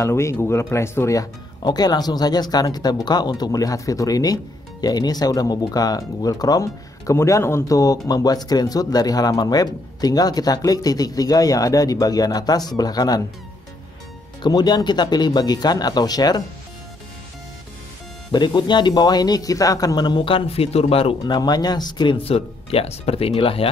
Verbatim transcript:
melalui Google Play Store ya. Oke, langsung saja sekarang kita buka untuk melihat fitur ini. Ya, ini saya udah membuka Google Chrome. Kemudian untuk membuat screenshot dari halaman web, tinggal kita klik titik tiga yang ada di bagian atas sebelah kanan. Kemudian kita pilih bagikan atau share. Berikutnya di bawah ini kita akan menemukan fitur baru namanya screenshot. Ya, seperti inilah ya.